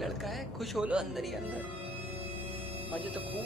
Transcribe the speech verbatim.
लड़का है, खुश हो लो अंदर ही अंदर। मुझे तो खूब